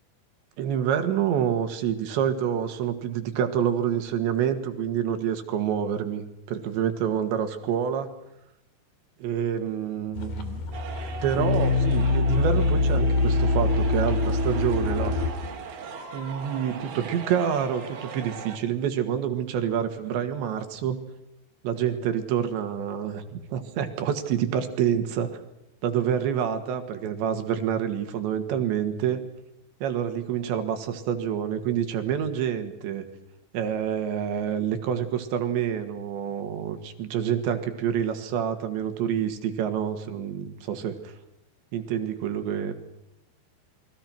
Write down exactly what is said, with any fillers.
In inverno sì, di solito sono più dedicato al lavoro di insegnamento, quindi non riesco a muovermi, perché ovviamente devo andare a scuola. Ehm, Però sì, e d'inverno poi c'è anche questo fatto che è alta stagione là, quindi tutto è più caro, tutto più difficile. Invece quando comincia ad arrivare febbraio-marzo, la gente ritorna ai posti di partenza da dove è arrivata, perché va a svernare lì fondamentalmente, e allora lì comincia la bassa stagione, quindi c'è meno gente, eh, le cose costano meno, c- c'è gente anche più rilassata, meno turistica, no? Se non so se intendi quello che...